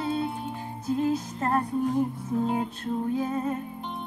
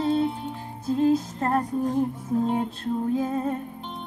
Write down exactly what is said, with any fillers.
Dziś tak nic nie czuję.